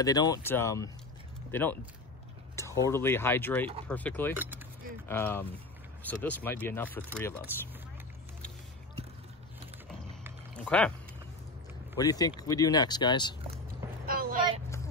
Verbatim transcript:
They don't, um, they don't totally hydrate perfectly. Um, so this might be enough for three of us. Okay. What do you think we do next, guys?